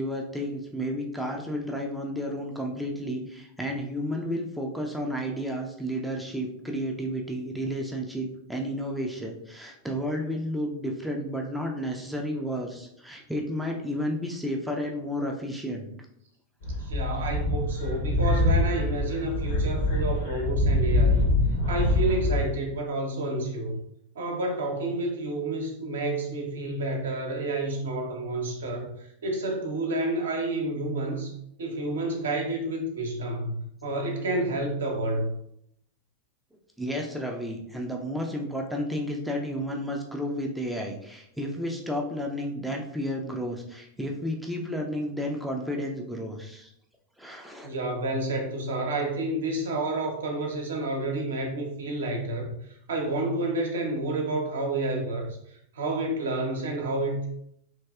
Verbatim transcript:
fewer things. Maybe cars will drive on their own completely, and human will focus on ideas, leadership, creativity, relationship, and innovation. The world will look different, but not necessarily worse. It might even be safer and more efficient. Yeah, I hope so. Because when I imagine a future full of robots and A I, I I feel excited but also unsure. Uh, but talking with you mis- makes me feel better. A I is not a monster, it's a tool, and I am humans. If humans guide it with wisdom, uh, it can help the world. Yes, Ravi, and the most important thing is that human must grow with A I. If we stop learning, then fear grows. If we keep learning, then confidence grows. Yeah, well said, Tushar. I think this hour of conversation already made me feel lighter. I want to understand more about how A I works, how it learns, and how it